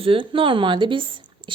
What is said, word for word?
Normalde biz